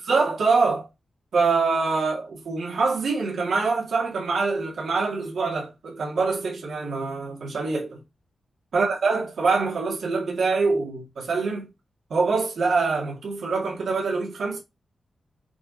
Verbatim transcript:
بالظبط اه. ف ومن حظي ان كان معايا واحد صاحبي كان معاه كان معانا بالاسبوع ده، كان بره السكشن يعني ما كانش عليه يحضر. فانا دخلت، فبعد ما خلصت اللاب بتاعي وبسلم، هو بص لقى مكتوب في الرقم كده بدل ويك خمسه.